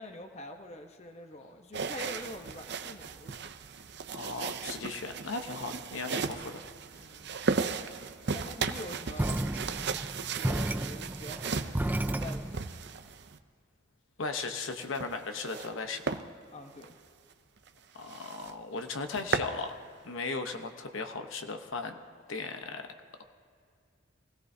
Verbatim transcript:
牛排或者是那种就看那种软性的厨师。哦，自己选那还挺好的，营养挺丰富的。外食是去外面买着吃的是吧？外食。啊，对。啊、呃，我这城市太小了，没有什么特别好吃的饭店。